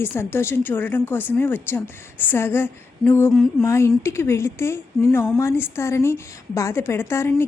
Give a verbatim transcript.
ఈ సంతోషం చూడడం కోసమే వచ్చాం. సాగర్, నువ్వు మా ఇంటికి వెళితే నిన్ను అవమానిస్తారని, బాధ పెడతారని